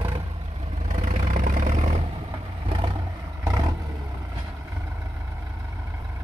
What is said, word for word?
(no speech)